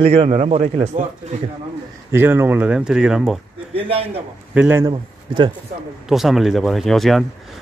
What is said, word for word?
Telegramlar ham bor ikkalasida. Bor, Telegram ham bor. Ikkala nomerlarda ham Telegram bor. Beeline da bor. Beeline da bor. Bitta to'qson birlikda bor ekan. Yozgan